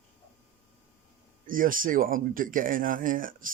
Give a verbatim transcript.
You'll see what I'm getting at here.